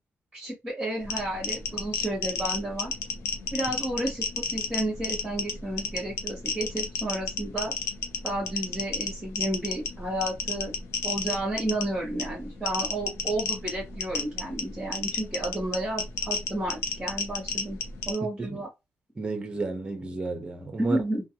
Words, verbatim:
Küçük bir ev hayali uzun süredir bende var. Biraz uğraşıp bu sistemin içerisinden geçmemiz gerekiyorsa geçip sonrasında daha düzeye erişeceğim bir hayatı olacağına inanıyorum yani. Şu an o oldu bile diyorum kendimce yani. Çünkü adımları at attım artık yani başladım o Ne yolculuğa. ne güzel, ne güzel ya. Umarım